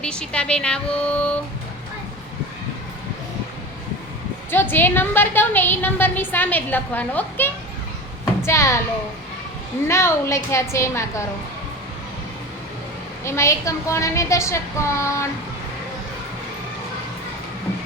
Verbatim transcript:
દિશિતાબેન આવો. જો જે નંબર દઉં ને એ નંબરની સામે જ લખવાનો. ઓકે ચાલો નવ લખ્યા છે એમાં કરો. એમાં એકમ કોણ અને દશક કોણ.